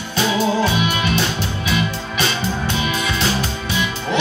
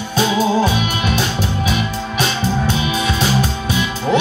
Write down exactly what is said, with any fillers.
(no speech)